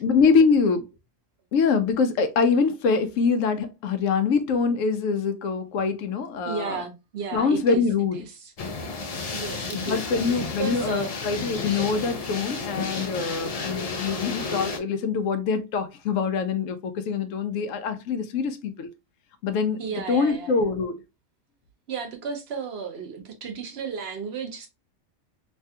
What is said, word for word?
But maybe you, yeah, because I, I even fe- feel that Haryanvi tone is is a co- quite, you know uh, Yeah, yeah, sounds it very is. It rude. is. Yes, it But is. when you when you uh, So, try to ignore that tone, and uh, and you, you talk listen to what they're talking about rather than focusing on the tone, they are actually the sweetest people. But then the yeah, tone yeah, is so yeah. rude. Yeah, because the the traditional language